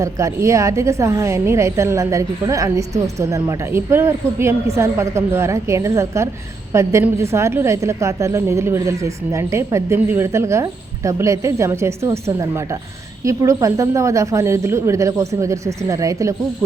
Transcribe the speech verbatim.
సర్కార్ ఈ ఆర్థిక సహాయాన్ని రైతులందరికీ కూడా అందిస్తూ వస్తుందన్నమాట. ఇప్పటి వరకు పీఎం కిసాన్ పథకం ద్వారా కేంద్ర సర్కార్ పద్దెనిమిది సార్లు రైతుల ఖాతాల్లో నిధులు విడుదల చేసింది. అంటే పద్దెనిమిది విడతలుగా డబ్బులు అయితే జమ చేస్తూ వస్తుందన్నమాట. ఇప్పుడు పంతొమ్మిదవ దఫా నిధులు విడుదల కోసం ఎదురు చూస్తున్న రైతులకు